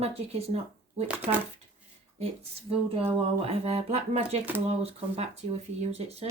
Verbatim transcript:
magic is not witchcraft, it's voodoo or whatever. Black magic will always come back to you if you use it. So